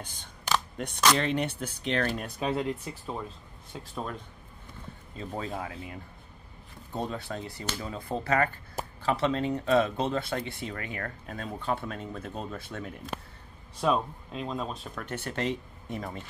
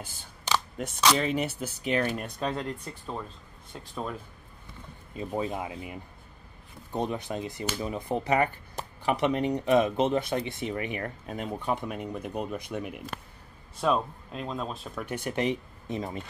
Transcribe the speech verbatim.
The scariness, the scariness. Guys, I did six stores. Six stores. Your boy got it, man. Gold Rush Legacy. We're doing a full pack. Complementing uh, Gold Rush Legacy right here. And then we're complementing with the Gold Rush Limited. So, anyone that wants to participate, email me.